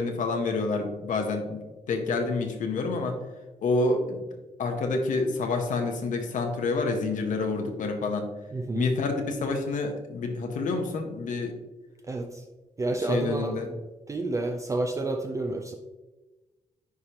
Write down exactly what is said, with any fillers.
falan veriyorlar bazen. Denk geldim mi hiç bilmiyorum ama o arkadaki savaş sahnesindeki Centuria var ya, zincirlere vurdukları falan. Hı hı. Miğfer Savaşı'nı bir hatırlıyor musun? Bir Evet. Gerçi adına şeylerinde. değil de savaşları hatırlıyorum hepsi.